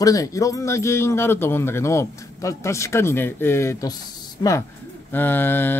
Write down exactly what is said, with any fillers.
これね、いろんな原因があると思うんだけども、た確かにね、えーと、まあ、